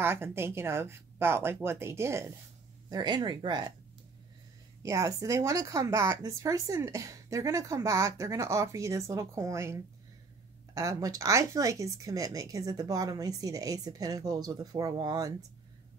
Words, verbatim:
back and thinking of about like what they did. They're in regret. Yeah, so they want to come back. This person, they're going to come back. They're going to offer you this little coin, um, which I feel like is commitment, because at the bottom we see the Ace of Pentacles with the Four of Wands.